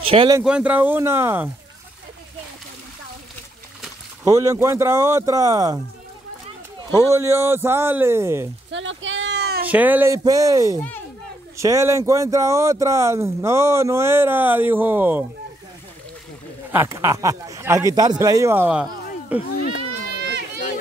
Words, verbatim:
Chele encuentra una. Julio encuentra otra. Julio sale. Solo queda Chele y Pei. Chele encuentra otra. No, no era, dijo. Acá, a quitársela iba.